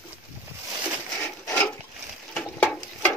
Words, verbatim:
(no speech)